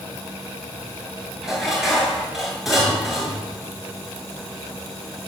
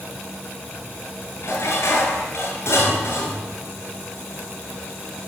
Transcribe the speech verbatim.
(no speech)